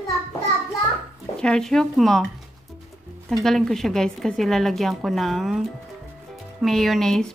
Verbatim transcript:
Charge hook mo. Tanggalin ko siya guys kasi lalagyan ko ng mayonnaise